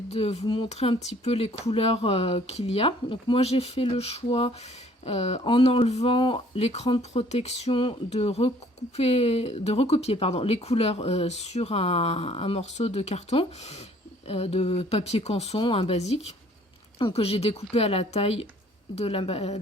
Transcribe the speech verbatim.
de vous montrer un petit peu les couleurs euh, qu'il y a. Donc moi j'ai fait le choix euh, en enlevant l'écran de protection de recouper, de recopier pardon, les couleurs euh, sur un, un morceau de carton, euh, de papier canson, un basique. Donc j'ai découpé à la taille de la,